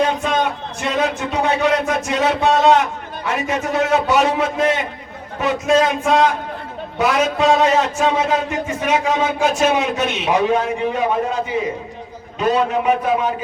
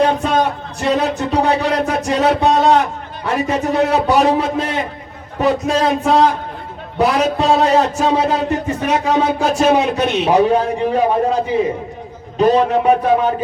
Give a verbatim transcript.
Jailer Chittu Gaikwad यांचा jailer पाहिला आणि त्याच्या जोडीला बाळू मधने पोतले यांचा भारत पळाला. या आजच्या मैदानातील तिसऱ्या क्रमांकाचे मानकरी भव्य आणि दिव्य मैदानाची दोन नंबरचा मार्ग